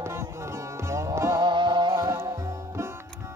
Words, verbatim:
(no speech)